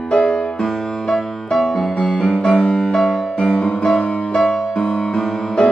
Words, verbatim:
(no speech)